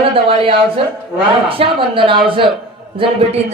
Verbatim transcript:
दिवाळी आवश्यक, रक्षाबंधन आवश्यक. जर बेटी